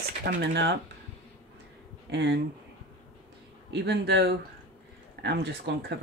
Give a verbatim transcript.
coming up, and even though I'm just going to cover